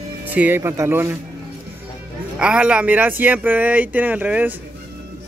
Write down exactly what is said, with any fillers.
Sí, hay pantalones. ¡Hala! Mira, siempre, ahí tienen al revés.